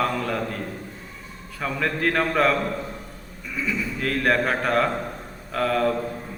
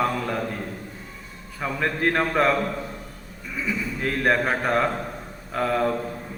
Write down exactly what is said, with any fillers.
বাংলা দিয়ে। সামনের দিন আমরা এই লেখাটা